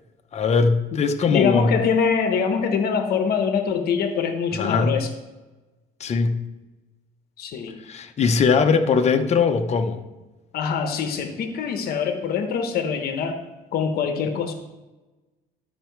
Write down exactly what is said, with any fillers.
A ver, es Digamos que como... tiene, digamos que tiene la forma de una tortilla, pero es mucho más Ajá, gruesa. sí. Sí. ¿Y se abre por dentro o cómo? Ajá, sí, se pica y se abre por dentro, se rellena con cualquier cosa.